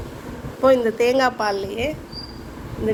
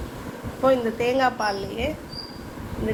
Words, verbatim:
இப்போ இந்த தேங்காய் பால்லையே இந்த